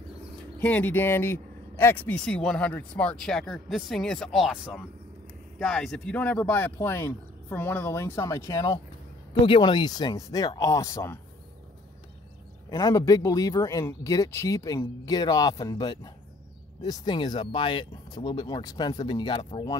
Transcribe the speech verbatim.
Handy dandy X B C one hundred smart checker. This thing is awesome. Guys, if you don't ever buy a plane from one of the links on my channel, go get one of these things. They are awesome. And I'm a big believer in get it cheap and get it often, but this thing is a buy it. It's a little bit more expensive and you got it for one